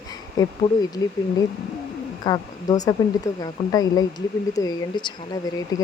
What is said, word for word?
ఎప్పుడు ఇడ్లీ పిండి కా దోశ పిండితో కాకుండా ఇలా ఇడ్లీ పిండితో వేయండి, చాలా వెరైటీగా